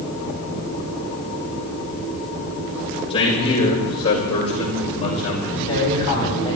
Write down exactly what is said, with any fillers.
Same here, except Thurston, Montgomery.